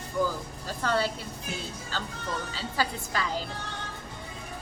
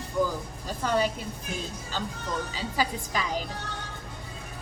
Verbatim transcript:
full. That's all I can say. I'm full. I'm satisfied.